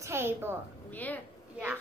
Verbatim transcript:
table. Yeah. Yeah.